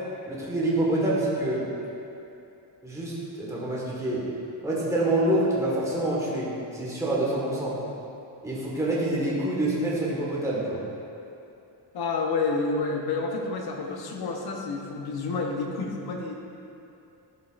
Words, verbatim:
Le truc de l'hippopotame, c'est que. Juste. Attends, comment expliquer? En fait, c'est tellement lourd qu'il va forcément en tuer. C'est sûr à deux cents pour cent. Et il faut qu'il y en ait qui aient des couilles de se mettre sur l'hippopotame, quoi. Ah ouais, mais ouais. Bah, en fait, ouais, ça revient souvent à ça. C'est faut des humains avec des couilles. Il faut pas des.